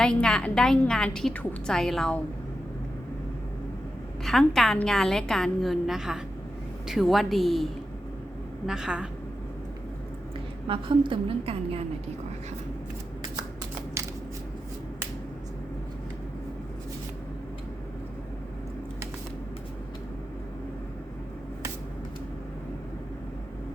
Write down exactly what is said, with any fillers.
ได้งานได้งานที่ถูกใจเราทั้งการงานและการเงินนะคะถือว่าดีนะคะมาเพิ่มเติมเรื่องการงานหน่อยดีกว่าค่ะ